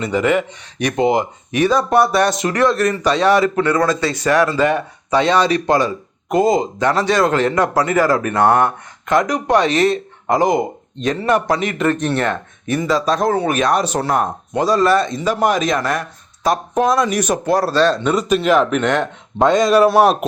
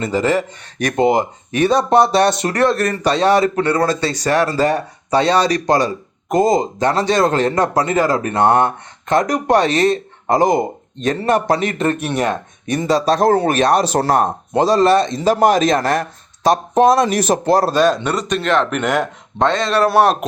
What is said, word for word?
இப்போ இதை பார்த்த ஸ்டுடியோ கிரீன் தயாரிப்பு நிறுவனத்தை சேர்ந்த தயாரிப்பாளர் கோ தனஞ்சய் அவர்கள் என்ன பண்ணிட்டார் அப்படின்னா, கடுப்பாகி ஹலோ என்ன பண்ணிட்டு இருக்கீங்க, இந்த தகவல் உங்களுக்கு யார் சொன்னா, முதல்ல இந்த மாதிரியான தப்பான நியூஸை போடுறத நிறுத்துங்க அப்படின்னு பயங்கரமாக